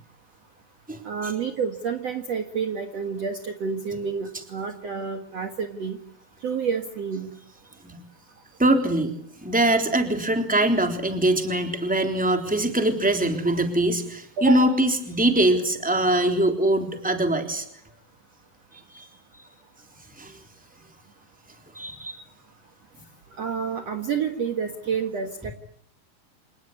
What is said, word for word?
Uh, me too. Sometimes I feel like I'm just consuming art uh, passively through a scene. Totally. There's a different kind of engagement when you're physically present with the piece. You notice details uh, you won't otherwise. Uh, absolutely, the scale, the, stec-